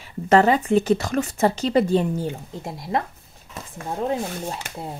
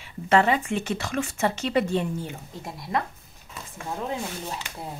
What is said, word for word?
الذرات اللي كيدخلوا في التركيبه ديال النيلون. اذا هنا خصني ضروري نعمل واحد